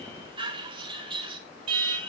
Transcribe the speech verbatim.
(no speech)